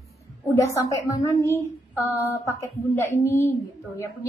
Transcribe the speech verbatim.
udah sampai mana nih uh, paket Bunda ini gitu ya, punya